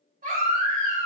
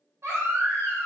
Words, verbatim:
(no speech)